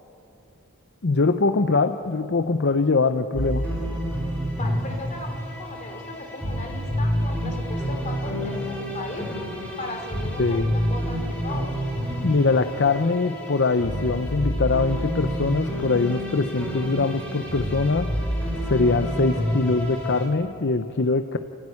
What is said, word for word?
Yo lo puedo comprar, yo lo puedo comprar y llevar, no hay problema. Vale, pero entonces hagamos una cosa, ¿te gusta hacer como una lista con presupuesto en cuanto a lo que va a ir para seguir Sí. no? Mira, la carne por ahí, si vamos a invitar a veinte personas, por ahí unos trescientos gramos por persona, serían seis kilos de carne y el kilo de carne